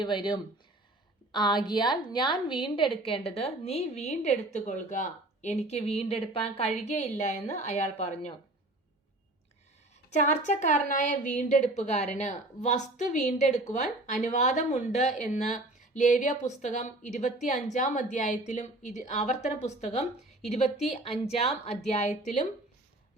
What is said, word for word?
വരും. ആകിയാൽ ഞാൻ വീണ്ടെടുക്കേണ്ടത് നീ വീണ്ടെടുത്തുകൊള്ളുക, എനിക്ക് വീണ്ടെടുപ്പാൻ കഴിയുകയില്ല എന്ന് അയാൾ പറഞ്ഞു. ചാർച്ചക്കാരനായ വീണ്ടെടുപ്പുകാരന് വസ്തു വീണ്ടെടുക്കുവാൻ അനുവാദമുണ്ട് എന്ന് ലേവ്യ പുസ്തകം ഇരുപത്തി അഞ്ചാം അധ്യായത്തിലും ആവർത്തന പുസ്തകം ഇരുപത്തി അഞ്ചാം അധ്യായത്തിലും